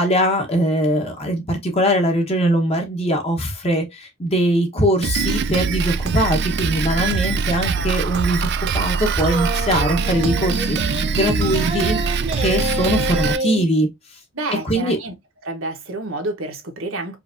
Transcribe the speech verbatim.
Italia, ehm, a in particolare la regione Lombardia, offre dei corsi per disoccupati, quindi banalmente anche un disoccupato può iniziare a fare dei corsi gratuiti che sono formativi e Beh, quindi chiaramente potrebbe essere un modo per scoprire anc